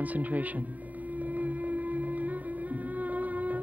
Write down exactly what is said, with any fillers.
concentration.